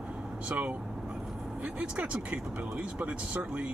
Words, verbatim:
So it, it's got some capabilities, but it's certainly